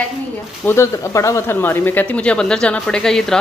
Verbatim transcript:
वो तो पड़ा हुआ था अलमारी में, कहती मुझे अब अंदर जाना पड़ेगा, ये